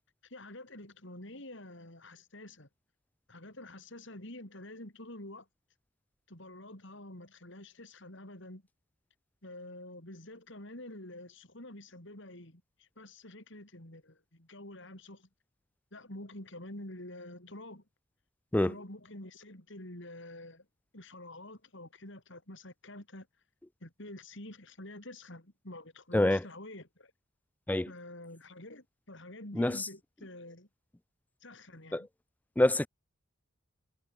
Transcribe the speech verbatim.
في حاجات إلكترونية حساسة. الحاجات الحساسة دي أنت لازم طول الوقت تبردها وما تخليهاش تسخن أبدا. آه، بالذات كمان السخونة بيسببها إيه؟ مش بس فكرة إن الجو العام سخن، لا ممكن كمان التراب. مم. التراب ممكن يسد ال- الفراغات أو كده بتاعت مثلا الكارتة البي ال سي، فيخليها تسخن ما بيدخلهاش تمام. تهوية. ايوه. فالحاجات الحاجات دي نفس بتسخن يعني. نفس